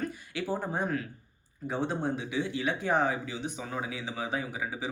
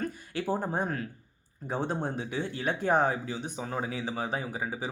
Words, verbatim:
இப்போ நம்ம கௌதம் வந்துட்டு இலக்கியா இப்படி வந்து சொன்ன உடனே இந்த மாதிரி தான் இவங்க ரெண்டு பேரும்